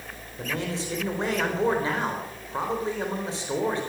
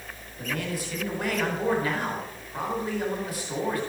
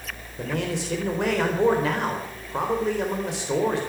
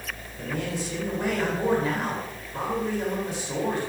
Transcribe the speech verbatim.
The man is hidden away on board now, probably among the stores